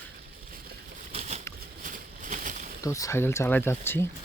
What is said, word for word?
তো সাইকেল চালায় যাচ্ছি।